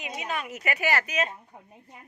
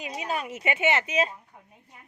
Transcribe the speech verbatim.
มีน้องอีกแท้ๆเตี้ย